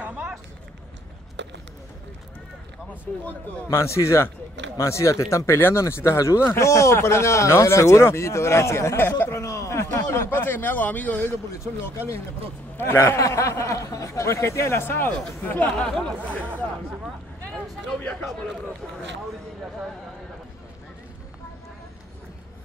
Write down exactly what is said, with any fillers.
Mancilla, Mancilla, ¿te están peleando? ¿Necesitas ayuda? No, para nada. ¿No? Gracias, ¿seguro? Amiguito, gracias. Nosotros no. No, lo que pasa es que me hago amigo de ellos porque son locales en la próxima. Claro. Pues que te el asado. No viajamos la próxima.